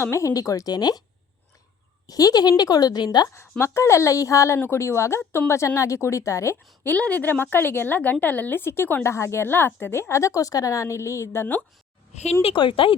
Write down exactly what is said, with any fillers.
ಒಮ್ಮೆ ಹಿಂಡಿಕೊಳ್ತೇನೆ. ಹೀಗೆ ಹಿಂಡಿಕೊಳ್ಳೋದ್ರಿಂದ ಮಕ್ಕಳೆಲ್ಲ ಈ ಹಾಲನ್ನು ಕುಡಿಯುವಾಗ ತುಂಬ ಚೆನ್ನಾಗಿ ಕುಡಿತಾರೆ. ಇಲ್ಲದಿದ್ದರೆ ಮಕ್ಕಳಿಗೆಲ್ಲ ಗಂಟಲಲ್ಲಿ ಸಿಕ್ಕಿಕೊಂಡ ಹಾಗೆ ಎಲ್ಲ ಆಗ್ತದೆ. ಅದಕ್ಕೋಸ್ಕರ ನಾನಿಲ್ಲಿ ಇದನ್ನು ಹಿಂಡಿಕೊಳ್ತಾ